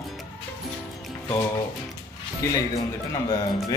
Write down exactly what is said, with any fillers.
so கீழே இது வந்துட்டு நம்ம